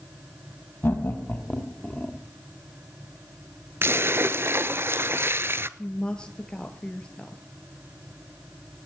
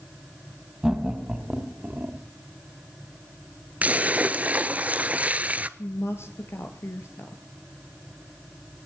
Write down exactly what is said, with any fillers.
You must look out for yourself.